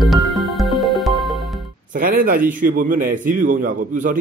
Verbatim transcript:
စကိုင်းတိုင်းသားကြီးရွှေဘုံမြို့နယ်ဇီးဖြူကုန်းရွာကိုပြူစောတိ